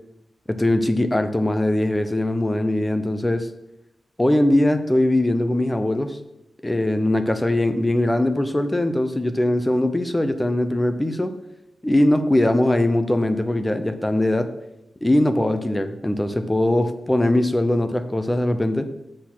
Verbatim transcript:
Estoy un chiqui harto más de diez veces, ya me mudé en mi vida. Entonces, hoy en día estoy viviendo con mis abuelos eh, en una casa bien, bien grande, por suerte. Entonces, yo estoy en el segundo piso, ellos están en el primer piso y nos cuidamos ahí mutuamente porque ya, ya están de edad y no puedo alquiler. Entonces, puedo poner mi sueldo en otras cosas de repente.